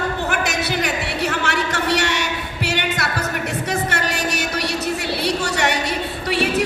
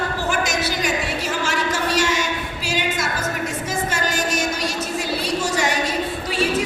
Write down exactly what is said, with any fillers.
बहुत टेंशन रहती है कि हमारी कमियां हैं, पेरेंट्स आपस में डिस्कस कर लेंगे तो ये चीज़ें लीक हो जाएंगी, तो ये चीज़